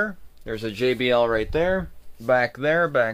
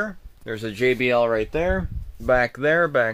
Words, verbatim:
There's a J B L right there. Back there, back